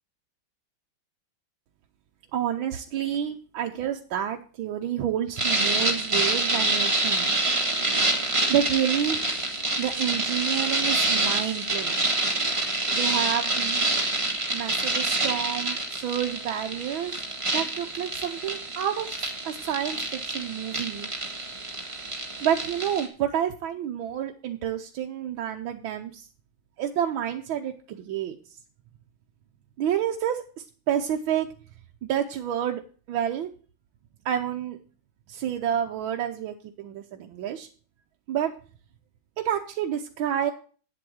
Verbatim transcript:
Honestly, I guess that theory holds more weight than you think. But really, the engineering is mind blowing. They have these massive storm surge barriers that look like something out of a science fiction movie. But you know what I find more interesting than the dams is the mindset it creates. There is this specific Dutch word, well, I won't say the word as we are keeping this in English, but it actually describes